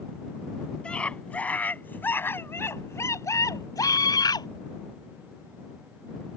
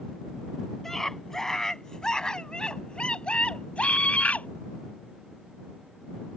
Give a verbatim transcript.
(no speech)